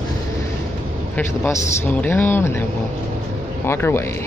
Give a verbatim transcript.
Wait for the bus to slow down, and then we'll walk our way.